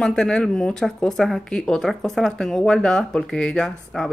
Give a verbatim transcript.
mantener muchas cosas aquí, otras cosas las tengo guardadas porque ellas a